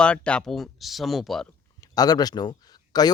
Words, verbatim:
ટાપુ સમૂહ પર. આગળ પ્રશ્નો, કયો